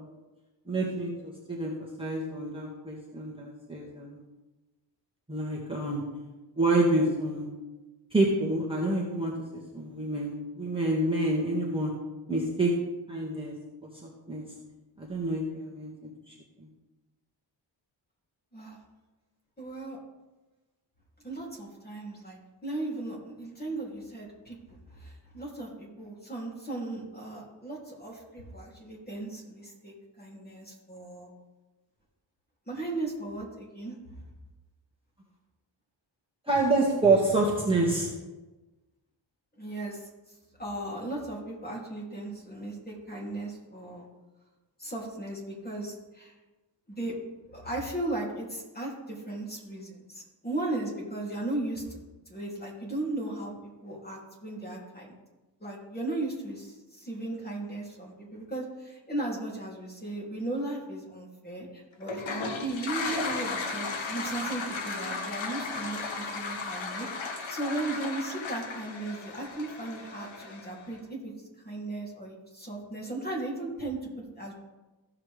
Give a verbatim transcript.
make me to still emphasize on that question that says um like um why do some people, I don't even want to say some women, women, men, anyone mistake kindness for softness. I don't know if you have anything to share. Wow. Well, lots of times, like not even know- thank God you said people. Lots of people, some some uh, lots of people actually tend to mistake kindness for my kindness for what again? Kindness for softness. Yes. Uh, lots of people actually tend to mistake kindness for softness because they I feel like it's have different reasons. One is because you're not used to, to it. Like you don't know how people act when they are kind. Like you're not used to receiving kindness from people because in as much as we say we know life is unfair, but um it's usually only because in certain people that they are used to not receiving kindness. So when they receive that kindness, they actually find it hard to interpret if it's kindness or if it's softness. Sometimes they even tend to put it as